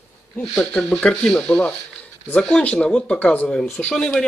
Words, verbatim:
Ну, так как бы картина была закончена, вот показываем сушеный вариант.